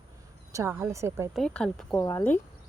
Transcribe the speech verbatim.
చాలాసేపు అయితే కలుపుకోవాలి.